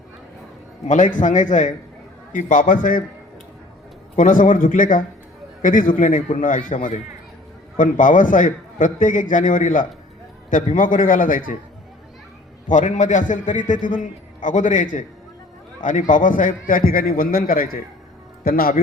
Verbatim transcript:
मला एक सांगायचं आहे की बाबासाहेब कोणासमोर झुकले का? कधी झुकले नाही पूर्ण आयुष्यामध्ये. पण बाबासाहेब प्रत्येक एक जानेवारीला त्या भीमा कोरेगावला जायचे. फॉरेनमध्ये असेल तरी ते तिथून अगोदर यायचे आणि बाबासाहेब त्या ठिकाणी वंदन करायचे, त्यांना अभि